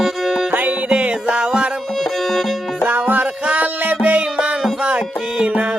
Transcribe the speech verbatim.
হাইরে যাওয়ার যাওয়ার খালে বেঈমান ফাঁকি না